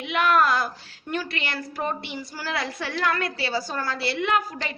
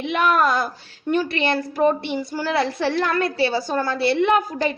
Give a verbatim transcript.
எல்லா nutrients, proteins, minerals எல்லாமே தேவை. ஸோ நம்ம அந்த எல்லா ஃபுட்